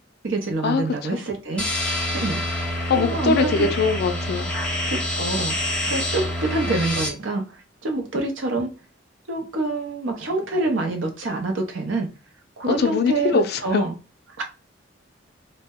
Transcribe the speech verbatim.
뜨개질로 아 만든다고 그쵸. 했을 때 네. 아 어 목도리 되게 얼마나 좋은 것 같아요. 그쵸. 그 뚝뚝하면 되는 거니까 좀 목도리처럼 쪼끔 막 형태를 많이 넣지 않아도 되는 아 고런 저 무늬 필요 형태의 없어요. 어.